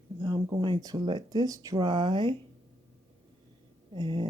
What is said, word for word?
Now I'm going to let this dry. And